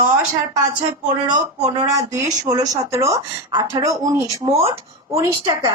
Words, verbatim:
দশ আর পাঁচ হয় পনেরো, পনেরো আর দুই ষোলো, সতেরো, আঠারো, উনিশ, মোট উনিশ টাকা।